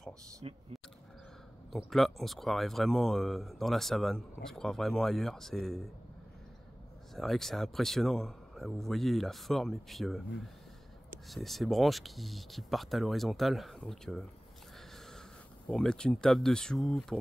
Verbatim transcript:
France. Donc là, on se croirait vraiment euh, dans la savane, on se croit vraiment ailleurs. C'est vrai que c'est impressionnant, hein. Là, vous voyez la forme et puis euh, mm. ces branches qui, qui partent à l'horizontale. Donc euh, pour mettre une table dessous, pour